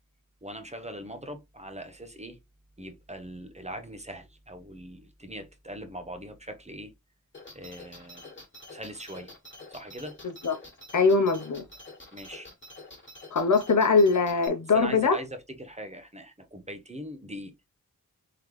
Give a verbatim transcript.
وانا مشغل المضرب على اساس ايه؟ يبقى ال- العجن سهل، او الدنيا تتقلب مع بعضيها بشكل ايه؟ آه سلس شويه. صح كده؟ بالظبط، ايوه مظبوط. ماشي. خلصت بقى ال- بس انا الضرب عايز ده. عايز افتكر حاجه، احنا احنا كوبايتين دقيق.